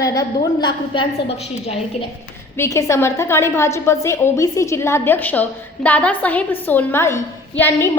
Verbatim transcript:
दोन लाख रुपयांचं बक्षीस जाहीर केले। विखे समर्थक आणि भाजपचे ओबीसी जिल्हाध्यक्ष दादासाहेब सोनमाळी यांनी